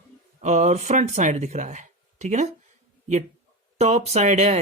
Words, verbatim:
और front side दिख रहा है, ठीक है ना। ये टॉप साइड है,